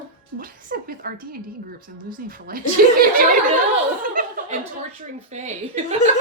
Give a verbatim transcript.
What is it with our D and D groups and losing phalanges? I don't know. And torturing Faye.